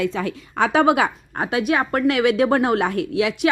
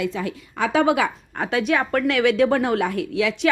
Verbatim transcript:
आहे. आता बघा, आता जे आपण नैवेद्य बनवलं आहे याची